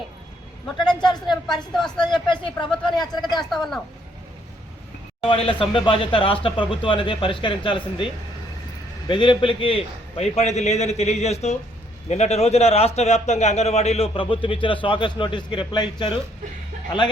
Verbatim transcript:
ముట్టడించాల్సిన పరిస్థితి వస్తుందని చెప్పేసి ప్రభుత్వాన్ని హెచ్చరిక చేస్తా ఉన్నాం. అంగన్వాడీల సమ్మె బాధ్యత రాష్ట్ర ప్రభుత్వం అనేది పరిష్కరించాల్సింది. బెదిరింపులకి భయపడేది లేదని తెలియజేస్తూ నిన్నటి రోజున రాష్ట్ర వ్యాప్తంగా అంగన్వాడీలు ప్రభుత్వం ఇచ్చిన షాకర్స్ నోటీస్కి రిప్లై ఇచ్చారు. అలాగే